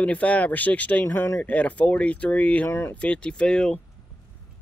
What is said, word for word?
seventy-five or sixteen hundred at a forty-three fifty fill.